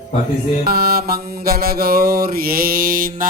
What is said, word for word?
मंगल गौर्यै